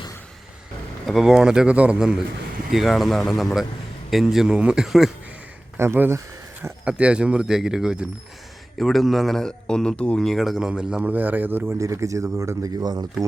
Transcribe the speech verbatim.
അപ്പോൾ ബോണറ്റൊക്കെ തുറന്നിട്ടുണ്ട്. ഈ കാണുന്നതാണ് നമ്മുടെ എൻജിൻ റൂം. അപ്പോൾ ഇത് അത്യാവശ്യം വൃത്തിയാക്കിയിട്ടൊക്കെ വെച്ചിട്ടുണ്ട്. ഇവിടെ ഒന്നും അങ്ങനെ ഒന്നും തൂങ്ങി കിടക്കണമെന്നില്ല. നമ്മൾ വേറെ ഏതൊരു വണ്ടിയിലൊക്കെ ചെയ്തപ്പോൾ ഇവിടെ എന്തൊക്കെയോ അങ്ങനെ തൂങ്ങി